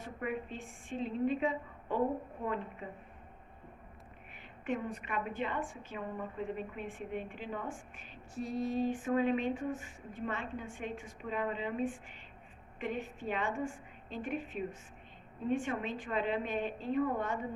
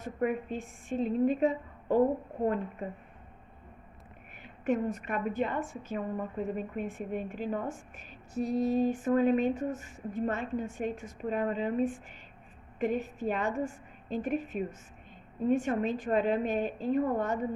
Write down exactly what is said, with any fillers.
superfície cilíndrica ou cônica. Temos cabo de aço, que é uma coisa bem conhecida entre nós, que são elementos de máquinas feitos por arames trefiados entre fios. Inicialmente, o arame é enrolado